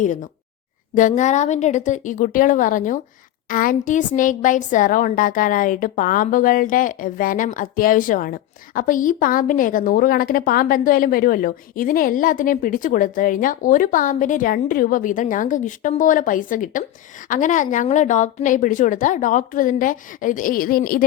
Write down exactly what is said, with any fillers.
ഇരുന്നു. ഗംഗാറാമിൻ്റെ അടുത്ത് ഈ കുട്ടികൾ പറഞ്ഞു, ആൻറ്റി സ്നേക്ക് ബൈറ്റ് സെറം ഉണ്ടാക്കാനായിട്ട് പാമ്പുകളുടെ വെനം അത്യാവശ്യമാണ്. അപ്പോൾ ഈ പാമ്പിനെയൊക്കെ നൂറുകണക്കിന് പാമ്പ് എന്തായാലും വരുമല്ലോ, ഇതിനെ എല്ലാത്തിനെയും പിടിച്ചു കൊടുത്തു കഴിഞ്ഞാൽ ഒരു പാമ്പിന് രണ്ട് രൂപ വീതം ഞങ്ങൾക്ക് ഇഷ്ടം പോലെ പൈസ കിട്ടും. അങ്ങനെ ഞങ്ങൾ ഡോക്ടറിനെ പിടിച്ചു കൊടുത്താൽ ഡോക്ടർ ഇതിൻ്റെ ഇത്